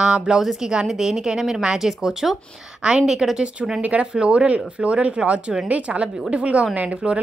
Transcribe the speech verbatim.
బ్లౌజెస్కి కానీ దేనికైనా మీరు మ్యాచ్ చేసుకోవచ్చు. అండ్ ఇక్కడ వచ్చేసి చూడండి, ఇక్కడ ఫ్లోరల్ ఫ్లోరల్ క్లాత్ చూడండి, చాలా బ్యూటిఫుల్గా ఉన్నాయండి. ఫ్లోరల్